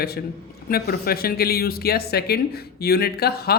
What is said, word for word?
अपने प्रोफेशन के लिए यूज़ किया सेकंड यूनिट का हाफ